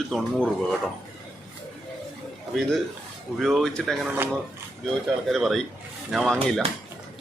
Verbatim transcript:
തൊണ്ണൂറ് രൂപ കേട്ടോ. അപ്പോൾ ഇത് ഉപയോഗിച്ചിട്ട് എങ്ങനെയുണ്ടെന്ന് ഉപയോഗിച്ച ആൾക്കാർ പറയും. ഞാൻ വാങ്ങിയില്ല.